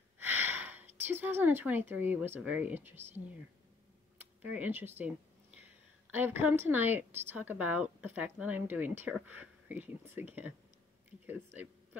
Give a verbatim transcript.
two thousand twenty-three was a very interesting year. Very interesting. I have come tonight to talk about the fact that I'm doing tarot readings again, because I